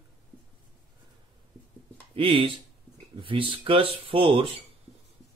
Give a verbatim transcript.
is viscous force